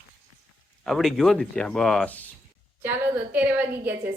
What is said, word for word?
આવડી ગયો દિત્યા બસ. ચાલો તો અત્યારે વાગી ગયા છે